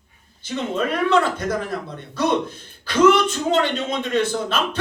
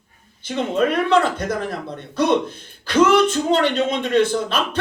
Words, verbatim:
지금 얼마나 대단하냔 말이에요. 그, 그 중원의 영혼들에서 남편